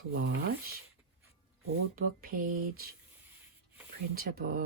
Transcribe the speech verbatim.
blush, old book page, printable.